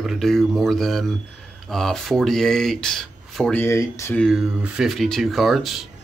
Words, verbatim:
to do more than uh, forty-eight, forty-eight to fifty-two cards.